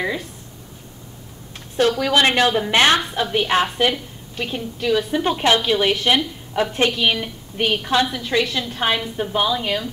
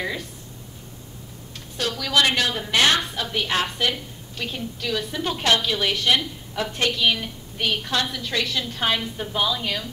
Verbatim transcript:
So if we want to know the mass of the acid, we can do a simple calculation of taking the concentration times the volume